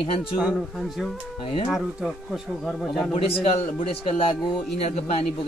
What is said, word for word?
खान्छु हैन अरु त कसो घरमा जानु बुढेसकाल बुढेसकाल लाग्यो इनरको पानी